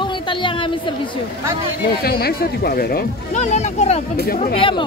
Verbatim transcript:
Un italiano a mi servizio. Non sei mai stati qua, vero? No, non ancora. Proviamo.